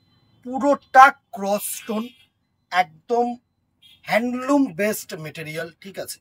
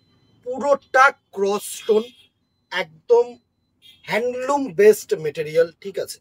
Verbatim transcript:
পুরোটা cross stone, একদম handloom based material, ঠিক আছে।